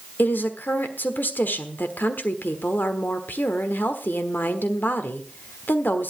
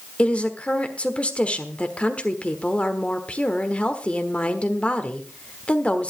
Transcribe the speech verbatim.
It is a current superstition that country people are more pure and healthy in mind and body than those